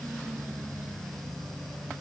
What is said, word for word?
(no speech)